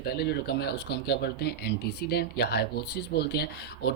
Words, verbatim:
पहले जो रकम है उसको हम क्या बोलते हैं, एंटीसीडेंट या हाइपोथेसिस बोलते हैं, और